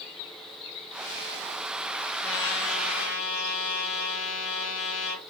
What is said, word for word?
(no speech)